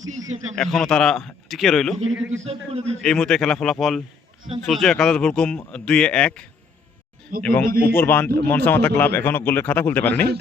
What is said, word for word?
এখনও তারা টিকে রইল। এই মুহূর্তে খেলা ফলাফল সূর্য একাদশ ভুরকুম দুই এক এবং উপর বাঁধ মনসামাতা ক্লাব এখনো গোলের খাতা খুলতে পারেনি।